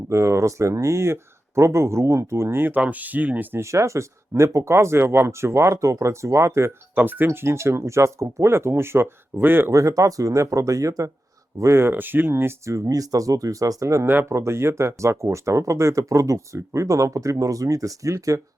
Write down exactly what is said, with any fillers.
рослин, ні пробив ґрунту, ні там щільність, ні ще щось не показує вам, чи варто працювати там з тим чи іншим участком поля, тому що ви вегетацію не продаєте, ви щільність, вміст азоту і все остальне не продаєте за кошти, а ви продаєте продукцію. Відповідно, нам потрібно розуміти, скільки